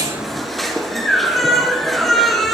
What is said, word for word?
(no speech)